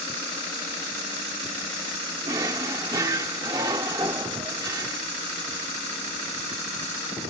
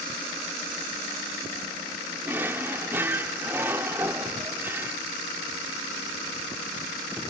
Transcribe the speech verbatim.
(no speech)